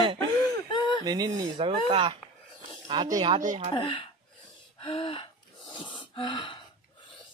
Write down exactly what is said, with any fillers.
Menini sauta. Hati hati hati.